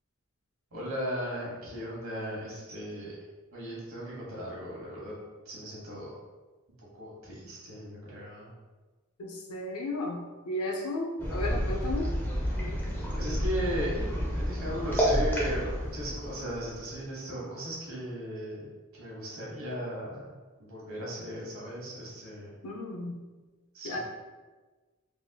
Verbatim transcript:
Hola, ¿qué onda? Este, oye, te tengo que contar algo. La verdad, sí me siento un poco triste, yo creo. ¿En serio? ¿Y eso? A ver, cuéntame. Pues es que he dejado de hacer muchas cosas, si te soy honesto, cosas que, que me gustaría volver a hacer, ¿sabes? Este, Mm, sí, ya.